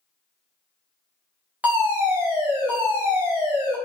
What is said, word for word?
(no speech)